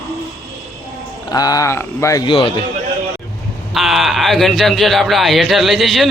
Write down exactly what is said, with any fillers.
આ બાઇક જો હતી આ આ ઘનશ્યામ છે આપણે હેઠળ લઈ જઈએ ને.